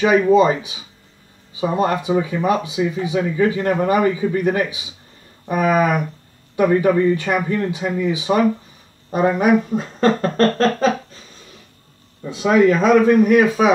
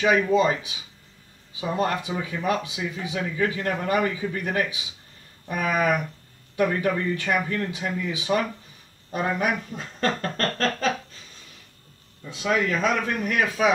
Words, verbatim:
Jay White. So I might have to look him up, see if he's any good. You never know, he could be the next uh, W W E champion in ten years' time. I don't know. So you heard of him here first.